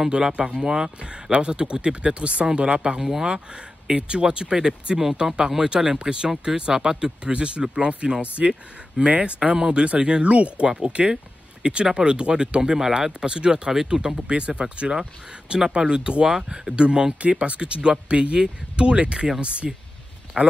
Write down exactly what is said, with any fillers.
dollars par mois. Là, ça te coûter peut-être cent dollars par mois. Et tu vois, tu payes des petits montants par mois et tu as l'impression que ça ne va pas te peser sur le plan financier. Mais à un moment donné, ça devient lourd, quoi, ok? Et tu n'as pas le droit de tomber malade parce que tu dois travailler tout le temps pour payer ces factures-là. Tu n'as pas le droit de manquer parce que tu dois payer tous les créanciers. Alors,